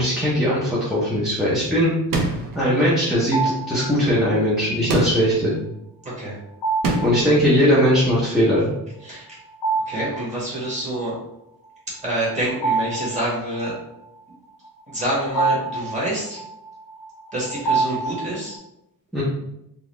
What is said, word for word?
Ich kenne die Antwort drauf nicht, weil ich bin ein Mensch, der sieht das Gute in einem Menschen, nicht das Schlechte. Okay. Und ich denke, jeder Mensch macht Fehler. Okay, und was würdest du äh, denken, wenn ich dir sagen würde, sagen wir mal, du weißt, dass die Person gut ist, hm.